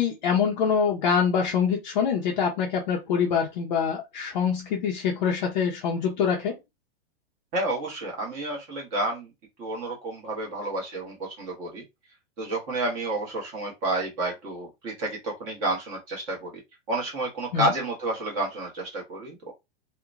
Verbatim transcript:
কি এমন কোনো গান বা সংগীত শোনেন যেটা আপনাকে আপনার পরিবার কিংবা সংস্কৃতির শেকড়ের সাথে সংযুক্ত রাখে? হ্যাঁ, অবশ্যই। আমি আসলে গান একটু অন্যরকমভাবে ভালোবাসি এবং পছন্দ করি। তো যখনই আমি অবসর সময় পাই বা একটু ফ্রি থাকি তখনই গান শোনার চেষ্টা করি। অনেক সময় কোনো হুম, কাজের মধ্যেও আসলে গান শোনার চেষ্টা করি। তো